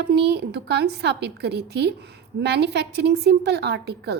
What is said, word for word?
अपनी दुकान स्थापित करी थी। Manufacturing simple article